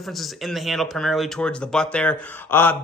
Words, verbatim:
differences in the handle, primarily towards the butt there. Uh,